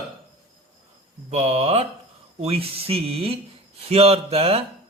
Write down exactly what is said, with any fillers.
but we see here the